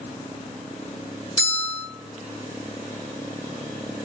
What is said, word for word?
(no speech)